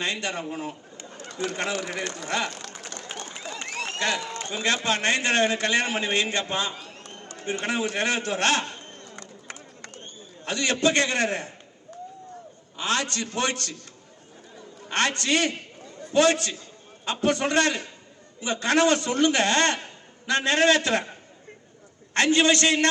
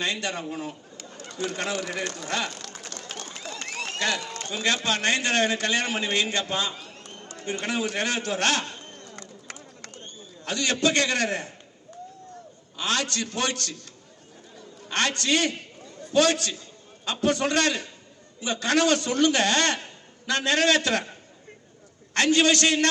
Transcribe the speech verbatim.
நயன்தாரா போனோம், இவர் கணவர் நிறைவேற்றுவாரா? இவன் கேட்பான் நயன்தாரா எனக்கு கல்யாணம் பண்ணி வைன்னு கேட்பான், இவர் கணவர் நிறைவேற்றுவாரா? அது எப்ப கேட்கிறாரு? ஆச்சு போயிடுச்சு, ஆச்சு போயிடுச்சு. அப்ப சொல்றாரு உங்க கனவை சொல்லுங்க நான் நிறைவேற்றுறேன். அஞ்சு வருஷம் என்ன